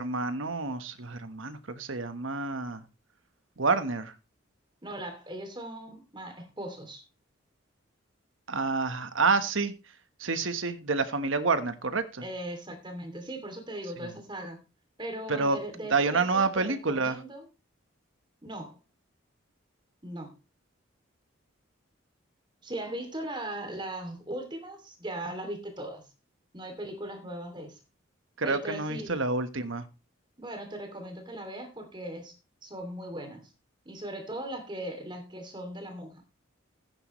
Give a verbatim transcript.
hermanos, los hermanos, creo que se llama Warner. No, la- ellos son ma- esposos. Ah, ah, sí, sí, sí, sí, de la familia Warner, correcto. Eh, exactamente, sí, por eso te digo, toda esa Sí. saga. Pero Pero de, de hay esa, una de esa nueva te película. recomiendo. No, no. Si has visto la- las últimas, ya las viste todas. No hay películas nuevas de eso. Pero Creo que entonces no he visto sí, la última. bueno, te recomiendo que la veas porque es- son muy buenas. Y sobre todo las que, las que son de la monja.